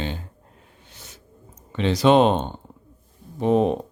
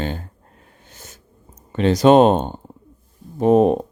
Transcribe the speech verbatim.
네. 그래서 뭐